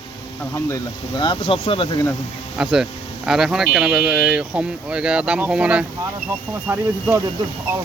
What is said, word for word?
আলহামদুলিল্লাহ আর তো সবসময় বেচা কিনা আছে আছে আর এখন কেন দাম কমানো সবসময় সারি বেশি তো